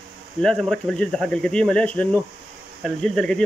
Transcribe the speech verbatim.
لازم اركب الجلده حق القديمه. ليش؟ لانه الجلده القديمه